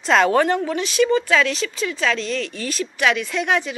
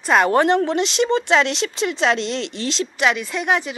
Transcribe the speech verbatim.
자, 원형부는 십오짜리, 십칠짜리, 이십짜리 세 가지를